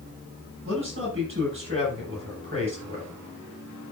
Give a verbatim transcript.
Let us not be too extravagant with our praise, however.